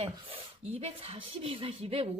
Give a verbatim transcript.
이백사십이나 이백오십